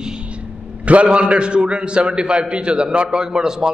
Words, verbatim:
twelve hundred students, seventy-five teachers. I'm not talking about a small